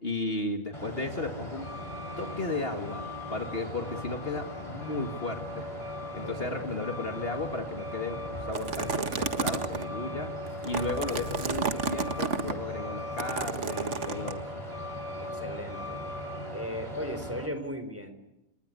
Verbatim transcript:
y después de eso le pongo un toque de agua, porque, porque si no queda muy fuerte. Entonces es recomendable ponerle agua para que no quede un sabor tan concentrado, se diluya, y luego lo dejo mucho tiempo, luego agrego la carne y todo. Excelente. Eh, oye, se oye muy bien.